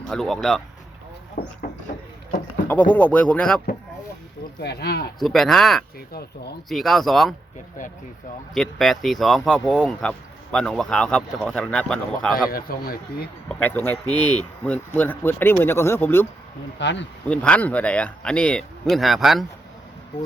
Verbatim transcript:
เอาลูกออกแล้วเอาพ่อพุ่งบอกเบอร์ผมนะครับศูนย์แปดห้าศูนย์แปดห้าสี่เก้าสองสี่เก้าสองเจ็ดแปดสี่สองเจ็ดแปดสี่สองพ่อพงครับบ้านหนองบัวขาวครับเจ้าของธารณัฐบ้านหนองบัวขาวครับส่งให้พี่บอกไก่ส่งให้พี่หมื่นหมื่นหมื่นอันนี้หมื่นยังก็เฮ้ยผมลืมหมื่นพันหมื่นพันเท่าไหร่อ่ะอันนี้หมื่นห้าพัน